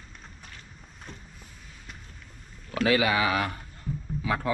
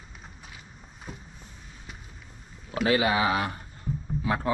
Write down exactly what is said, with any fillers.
Còn đây là mặt hoa